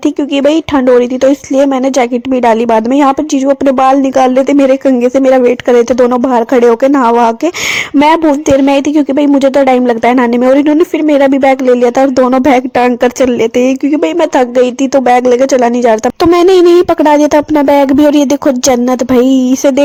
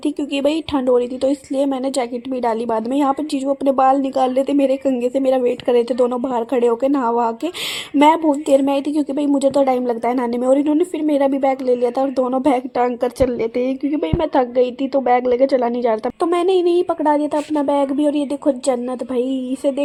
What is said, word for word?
थी क्योंकि भाई ठंड हो रही थी, तो इसलिए मैंने जैकेट भी डाली बाद में। यहाँ पर जीजू अपने बाल निकाल रहे थे मेरे कंघे से, मेरा वेट कर रहे थे दोनों बाहर खड़े होकर नहा वहा के। मैं बहुत देर में आई थी क्योंकि भाई मुझे तो टाइम लगता है नहाने में, और इन्होंने फिर मेरा भी बैग ले लिया था और दोनों बैग टांग कर चल लेते हैं क्योंकि भाई मैं थक गई थी तो बैग लेकर चला नहीं जा रहा था। तो मैंने इन्हें पकड़ा दिया था अपना बैग भी। और ये देखो जन्नत भाई, इसे